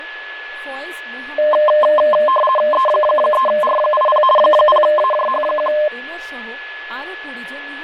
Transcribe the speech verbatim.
ফয়েজ মোহাম্মদ তৌহিদি নিশ্চিত করেছেন যে বিস্ফোরণে মোহাম্মদ ওমর সহ আরও কুড়ি জন